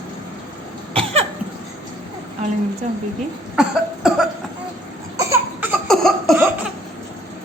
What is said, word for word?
Alin minta pergi?